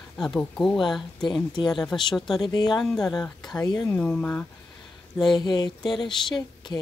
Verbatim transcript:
Abokoa te entira vasota de veandara kaya numa lehe tere sheke.